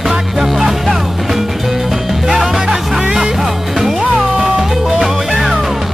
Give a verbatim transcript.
black pepper. You don't like this me? Whoa, whoa, yeah.